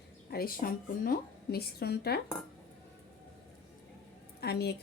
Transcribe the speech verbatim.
আর এই সম্পূর্ণ মিশ্রণটা আমি